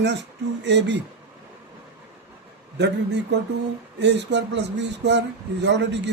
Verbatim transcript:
minus two A B. That will be equal to A square plus B square is already given.